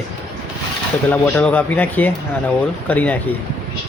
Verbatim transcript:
તો પહેલાં બોટલો કાપી નાખીએ અને હોલ કરી નાખીએ.